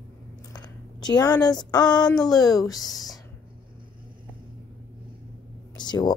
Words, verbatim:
Gianna's on the loose. See what